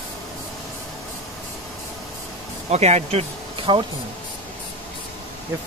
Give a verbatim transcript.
Okay, I do code him.